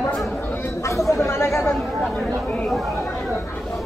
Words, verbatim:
Aku kemana kan?